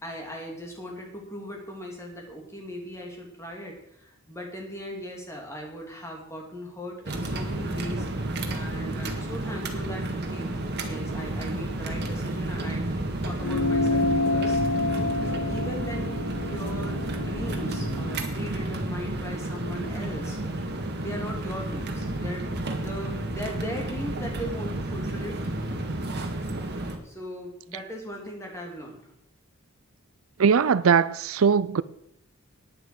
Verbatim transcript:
I, I just wanted to prove it to myself that okay, maybe I should try it. But in the end, yes, uh, I would have gotten hurt in so many ways. And I'm so thankful that okay, yes, I, I made the right decision and I thought about myself because uh, even when your dreams are being determined by someone else, they are not your dreams. They're, the, they're their dreams that they want to fulfill it. So that is one thing that I've learned. Yeah, that's so good.